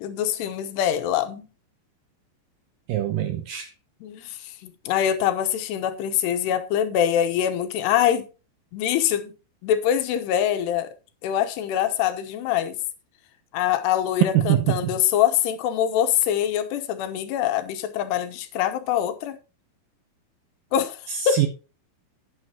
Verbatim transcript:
dos filmes dela. Realmente. Aí eu tava assistindo A Princesa e a Plebeia e é muito. Ai, bicho, depois de velha, eu acho engraçado demais. A, a loira cantando, eu sou assim como você, e eu pensando, amiga, a bicha trabalha de escrava pra outra. Sim.